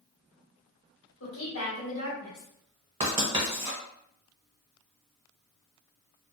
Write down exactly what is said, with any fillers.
We'll keep back in the darkness.